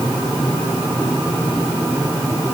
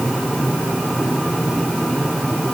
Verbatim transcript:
(no speech)